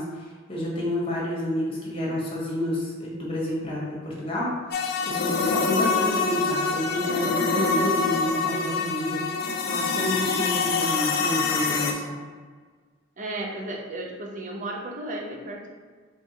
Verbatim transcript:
Eu já tenho vários amigos que vieram sozinhos do Brasil pra pra Portugal. Eu sou uma pessoa com bastante amigos, sabe, sempre tentando trazer amigos em volta da família. Eu acho que é muito isso que que me fortalece. É, pois é, eu, tipo assim, eu moro em Porto Alegre, perto